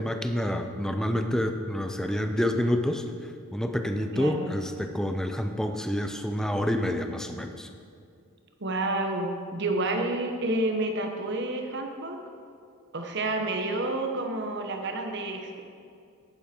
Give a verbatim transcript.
máquina normalmente se haría en diez minutos, uno pequeñito, Wow. este, con el hand poke sí es una hora y media más o menos. Wow. Yo igual eh, me tatué handbook. O sea, me dio como las ganas de